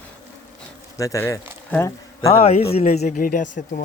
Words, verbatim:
যাইতারে হ্যাঁ হ্যাঁ ইজিলি যে গেট আছে তোমার